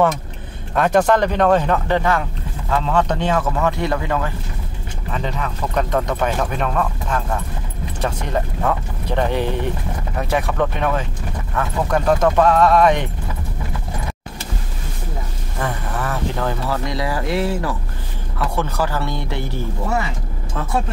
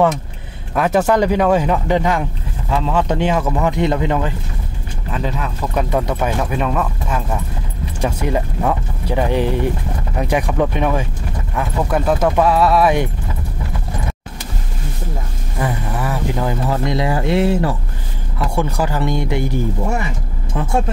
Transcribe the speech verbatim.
อ่าจะสั้นเลยพี่น้องเอ้ยเนาะเดินทางอ่ามาฮอดตอนนี้เขาก็มาฮอดที่แล้วพี่น้องเอ้ยอ่าเดินทางพบกันตอนต่อไปเนาะพี่น้องเนาะทางกันจังซี่แหละเนาะจะได้ตั้งใจขับรถพี่น้องเอ้ยอ่าพบกันตอนต่อไปอ่าพี่น้องมาฮอดนี่แล้วเอ๊ะเนาะเอาคนเข้าทางนี้ได้ดีบ่